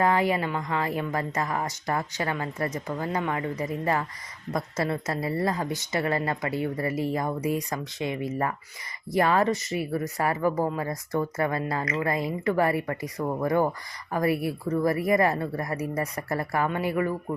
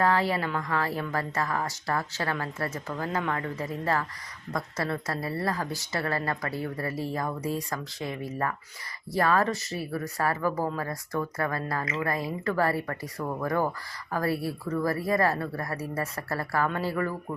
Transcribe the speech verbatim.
ರಾಯ ನಮಃ ಎಂಬಂತಹ ಅಷ್ಟಾಕ್ಷರ ಮಂತ್ರ ಜಪವನ್ನು ಮಾಡುವುದರಿಂದ ಭಕ್ತನು ತನ್ನೆಲ್ಲ ಅಭಿಷ್ಟಗಳನ್ನು ಪಡೆಯುವುದರಲ್ಲಿ ಯಾವುದೇ ಸಂಶಯವಿಲ್ಲ. ಯಾರು ಶ್ರೀ ಗುರು ಸಾರ್ವಭೌಮರ ಸ್ತೋತ್ರವನ್ನು ನೂರ ಎಂಟು ಬಾರಿ ಪಠಿಸುವವರೋ ಅವರಿಗೆ ಗುರುವರಿಯರ ಅನುಗ್ರಹದಿಂದ ಸಕಲ ಕಾಮನೆಗಳೂ ಕೂಡ